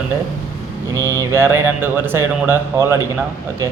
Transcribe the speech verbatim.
ഇനി വേറെ രണ്ട് ഒരു സൈഡും കൂടെ ഹോൾ അടിക്കണം. ഓക്കെ,